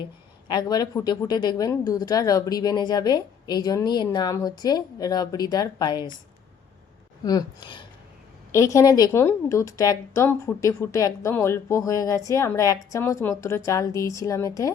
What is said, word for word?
একবারে ফুটে ফুটে দেখবেন দুধটা রবড়ি বেনে যাবে, এই জন্যই এর নাম হচ্ছে রবড়িদার পায়েস। হুম এইখানে দেখুন দুধটা একদম ফুটে ফুটে একদম অল্প হয়ে গেছে। আমরা এক চামচ মাত্র চাল দিয়েছিলাম এতে।